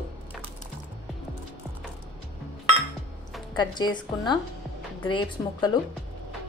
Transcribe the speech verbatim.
cut చేసుకున్న grapes ముక్కలు